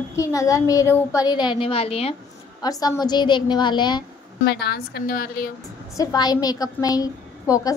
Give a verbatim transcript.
सबकी नज़र मेरे ऊपर ही रहने वाली है और सब मुझे ही देखने वाले हैं। मैं डांस करने वाली हूँ, सिर्फ आई मेकअप में ही फोकस